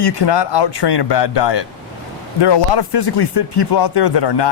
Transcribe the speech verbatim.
You cannot out-train a bad diet. There are a lot of physically fit people out there that are not.